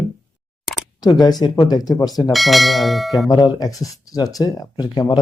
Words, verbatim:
তো গাইস এরপর দেখতে পাচ্ছেন আপনার ক্যামেরার অ্যাক্সেস আছে, আপনার ক্যামেরা